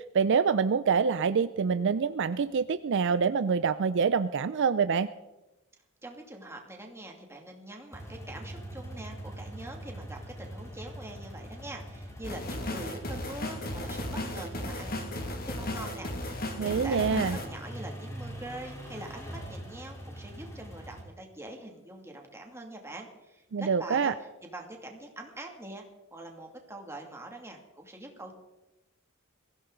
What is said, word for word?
Vậy nếu mà mình muốn kể lại đi thì mình nên nhấn mạnh cái chi tiết nào để mà người đọc họ dễ đồng cảm hơn vậy bạn? Trong cái trường hợp này đó nghe thì bạn nên nhấn mạnh cái cảm xúc chung nè của cả nhóm khi mà gặp cái tình huống chéo ngoe như vậy đó nha. Như là tiếng cười lúc bên mưa hoặc là sự bất ngờ khi mà ai cũng biết cái món ngon nè. Miêu Nghĩ tả cái khoảnh nha. khắc nhỏ như là tiếng mưa rơi hay là ánh mắt nhìn nhau cũng sẽ giúp cho người đọc người ta dễ hình dung và đồng cảm hơn nha bạn. Nghe Kết được bài đó á. thì bằng cái cảm giác ấm áp nè hoặc là một cái câu gợi mở đó nha cũng sẽ giúp câu